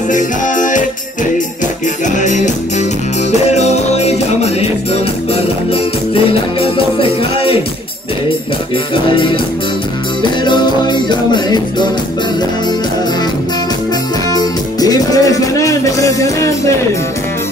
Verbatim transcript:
se cae, deja que caiga. Pero hoy ya amanezco en las parrandas. Si la casa se cae, deja que caiga. Pero hoy ya amanezco en las parrandas. Impresionante, impresionante.